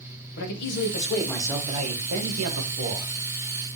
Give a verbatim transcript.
But I can easily persuade myself that I have been here before.